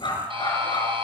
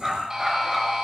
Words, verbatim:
(no speech)